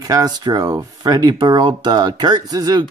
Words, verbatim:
Castro, Freddie Peralta, Kurt Suzuki.